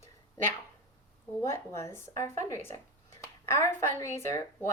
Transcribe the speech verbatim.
Now, what was our fundraiser? Our fundraiser was